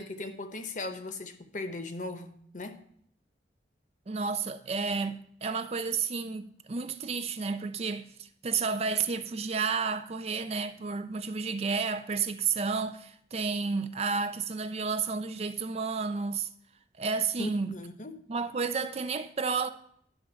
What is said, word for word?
que tem o potencial de você, tipo, perder de novo, né? Nossa, é, é uma coisa assim muito triste, né? Porque o pessoal vai se refugiar, correr, né, por motivos de guerra, perseguição, tem a questão da violação dos direitos humanos. É assim, Uhum. uma coisa tenebrosa